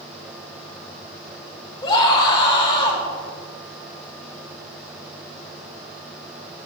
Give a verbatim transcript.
(no speech)